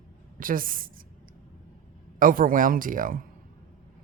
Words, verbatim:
just overwhelmed you.